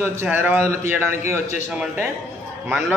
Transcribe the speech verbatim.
వచ్చి హైదరాబాద్లో తీయడానికి వచ్చేసామంటే మనలో